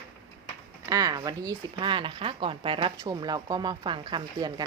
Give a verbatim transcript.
อ่าวันที่ยี่สิบห้านะคะก่อนไปรับชมเราก็มาฟังคำเตือนกัน